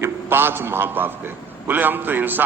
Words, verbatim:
कि पांच माँ बाप गए। बोले हम तो इंसान